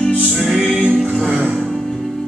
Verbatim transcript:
Saint Clair.